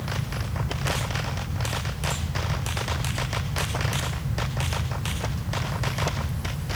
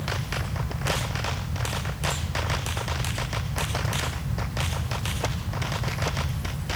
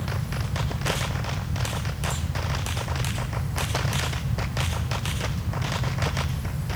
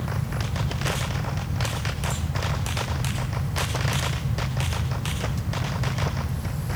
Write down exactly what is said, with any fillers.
(no speech)